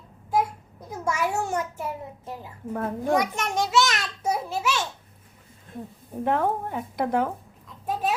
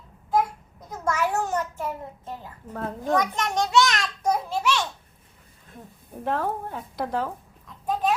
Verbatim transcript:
ভালো মশলা হচ্ছে না ভালো মশলা নেবে আর তো নেবে দাও একটা দাও একটা দাও